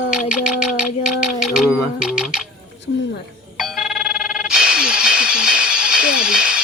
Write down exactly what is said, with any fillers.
Semua, semua. Semua.